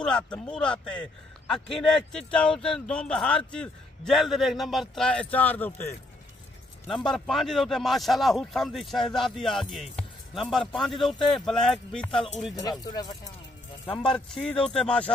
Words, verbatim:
मुरात मुराते अखी ने चिट्टा होते दुम हर चीज जल्द देख नंबर चार दे नंबर पांच दे माशाल्लाह हुसन दी शहजादी आ गई नंबर पांच दे ब्लैक बीतल ओरिजिनल नंबर छह दे माशा